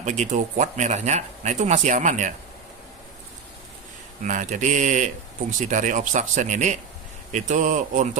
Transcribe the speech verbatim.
begitu kuat merahnya, nah itu masih aman ya. Nah, jadi fungsi dari obstruction ini itu untuk